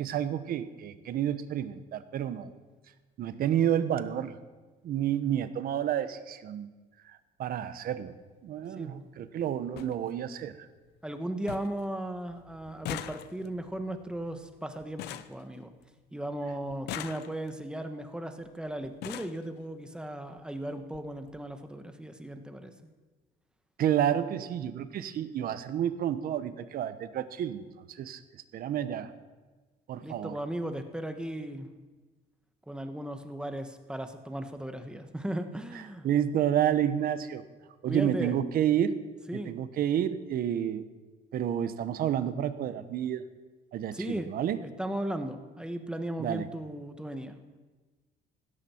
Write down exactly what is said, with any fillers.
es algo que, que he querido experimentar, pero no, no he tenido el valor ni, ni he tomado la decisión para hacerlo. Bueno, sí. Creo que lo, lo, lo voy a hacer. Algún día vamos a, a compartir mejor nuestros pasatiempos, pues, amigo. Y vamos, tú me puedes enseñar mejor acerca de la lectura y yo te puedo quizás ayudar un poco con el tema de la fotografía, si bien te parece. Claro que sí, yo creo que sí, y va a ser muy pronto ahorita que vaya yo a Chile, entonces espérame allá, por favor. Listo, pues, amigo, te espero aquí con algunos lugares para tomar fotografías. Listo, dale, Ignacio. Oye, Fíjate. me tengo que ir, sí. me tengo que ir, eh, pero estamos hablando para cuadrar mi vida allá en sí, Chile, ¿vale? Estamos hablando, ahí planeamos dale. bien tu, tu venida.